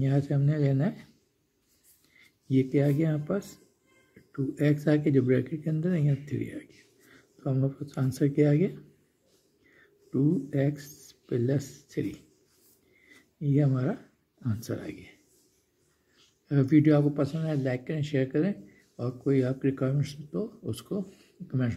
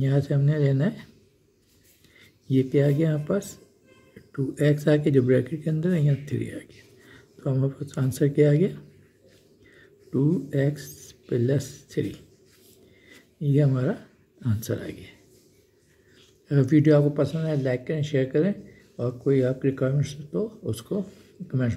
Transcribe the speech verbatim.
यहाँ से हमने लेना है, ये क्या आ गया यहाँ पास टू एक्स आ गया जो ब्रैकेट के अंदर है, यहाँ थ्री आ गया। तो हमारे पास आंसर क्या आ गया टू एक्स प्लस थ्री, ये हमारा आंसर आ गया। अगर वीडियो आपको पसंद है लाइक करें, शेयर करें और कोई आपकी रिक्वायरमेंट्स तो उसको कमेंट